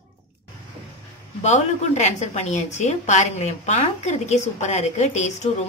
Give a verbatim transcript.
பவுலுக்கும் transfer பண்ணியாச்சு. பாருங்களேன், பார்க்கறதுக்கே சூப்பரா இருக்கு. டேஸ்டும்